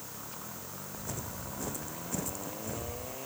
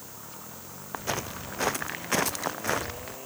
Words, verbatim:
(no speech)